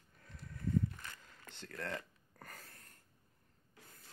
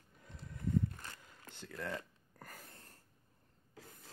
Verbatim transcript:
See that?